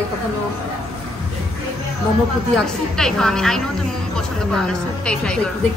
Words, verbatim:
কখনো মোমো প্রতি আসে। স্যুপটাই খাও, আমি আই নো তুমি মোমো পছন্দ করো না, স্যুপটাই ট্রাই করো।